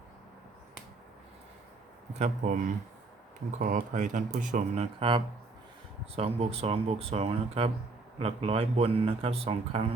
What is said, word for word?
ครับผมต้องขออภัยท่านผู้ชมนะครับสองบวกสองบวกสองนะครับหลักร้อยบนนะครับสองครั้ง